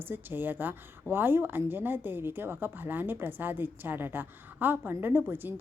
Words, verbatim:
చేయగా వాయువు అంజనాదేవికి ఒక ఫలాన్ని ప్రసాదించాడట. ఆ పండును భుజించి